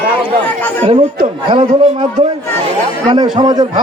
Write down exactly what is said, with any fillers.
উত্তম খেলাধুলার মাধ্যমে মানে সমাজের